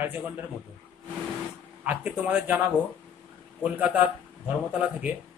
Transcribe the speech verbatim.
কার্যকাণ্ডের মতো। আজকে তোমাদের জানাবো কলকাতার ধর্মতলা থেকে